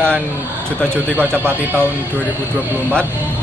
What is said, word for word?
Juta Joti Kocapati tahun dua ribu dua puluh empat